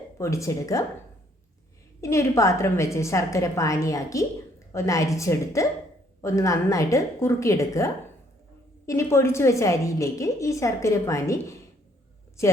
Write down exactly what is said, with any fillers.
പൊടിച്ചെടുക്കാം. ഇനി ഒരു പാത്രം വെച്ച് ശർക്കര പാനിയാക്കി ഒന്ന് അരിച്ചെടുത്ത് ഒന്ന് നന്നായിട്ട് കുറുക്കിയെടുക്കുക. ഇനി പൊടിച്ചു വെച്ച അരിയിലേക്ക് ഈ ശർക്കര പാനി